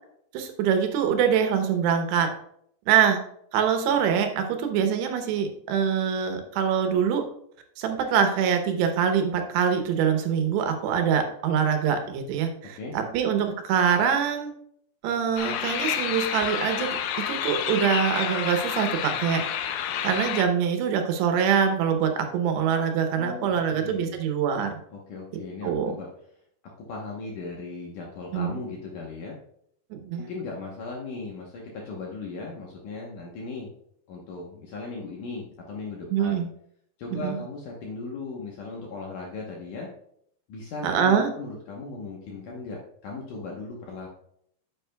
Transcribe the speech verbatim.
Terus udah gitu, udah deh langsung berangkat. Nah, kalau sore aku tuh biasanya masih, eee, kalau dulu sempetlah kayak tiga kali, empat kali tuh dalam seminggu aku ada olahraga gitu ya. Oke. Tapi untuk sekarang, eee, kayaknya seminggu sekali aja itu tuh udah agak-agak susah tuh, Kak, kayak karena jamnya itu udah kesorean kalau buat aku mau olahraga, karena aku olahraga tuh biasa di luar, Oke oke, ini aku gitu. coba aku pahami dari jadwal Mmm, kamu gitu kali ya. mhm, Mungkin nggak masalah nih, maksudnya kita coba dulu ya, maksudnya nanti nih untuk misalnya minggu ini atau minggu depan, mhm, coba mhm, kamu setting dulu misalnya untuk olahraga tadi ya, bisa nggak heeh, atau menurut kamu memungkinkan nggak, kamu coba dulu perla